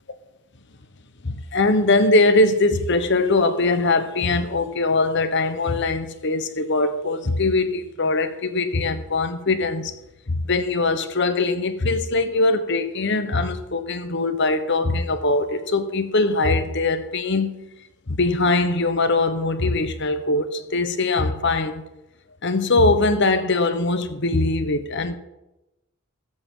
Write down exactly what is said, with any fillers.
And then there is this pressure to appear happy and okay all the time. Online space reward positivity, productivity, and confidence. When you are struggling, it feels like you are breaking an unspoken rule by talking about it. So people hide their pain behind humor or motivational quotes. They say, I'm fine. And so often that they almost believe it. And